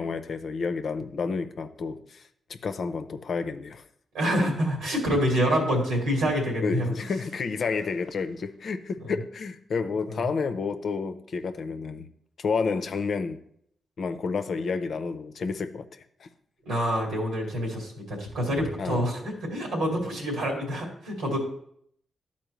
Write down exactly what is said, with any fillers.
영화에 대해서 이야기 나, 나누니까 또 집 가서 한번 또 봐야겠네요. 그러면 이제 열한 번째 그 이상이 네, 되겠네요. 그 이상이 되겠죠, 이제. 네, 뭐, 음, 다음에 뭐 또 기회가 되면은 좋아하는 장면만 골라서 이야기 나눠도 재밌을 것 같아요. 아, 네, 오늘 재밌었습니다. 집 가서 아, 해리포터 한번 더 보시길 바랍니다. 저도